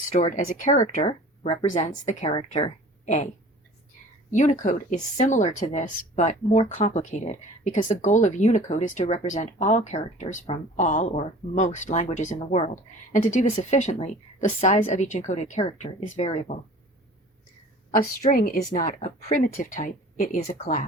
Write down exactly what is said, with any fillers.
stored as a character represents the character A. Unicode is similar to this, but more complicated, because the goal of Unicode is to represent all characters from all or most languages in the world, and to do this efficiently, the size of each encoded character is variable. A string is not a primitive type, it is a class.